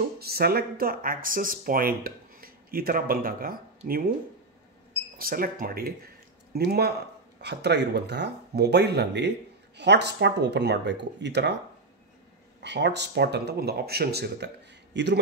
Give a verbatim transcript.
Select the access point ಈ ಥರ ಬಂದಾಗ ನೀವು ಸೆಲೆಕ್ಟ್ ಮಾಡಿ ನಿಮ್ಮ ಹತ್ತಿರ ಇರುವಂತಹ ಮೊಬೈಲ್ನಲ್ಲಿ ಹಾಟ್ಸ್ಪಾಟ್ ಓಪನ್ ಮಾಡಬೇಕು. ಈ ಥರ ಹಾಟ್ಸ್ಪಾಟ್ ಅಂತ ಒಂದು ಆಪ್ಷನ್ಸ್ ಇರುತ್ತೆ. ಇದ್ರ